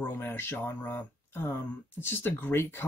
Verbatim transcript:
romance genre. Um, it's just a great